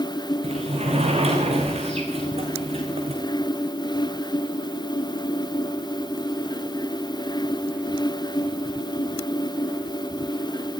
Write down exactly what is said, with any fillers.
(no speech)